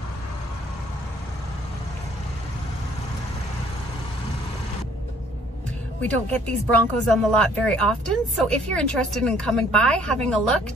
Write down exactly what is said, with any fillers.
We don't get these Broncos on the lot very often, so if you're interested in coming by, having a look,